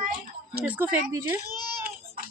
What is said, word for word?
इसको फेंक दीजिए।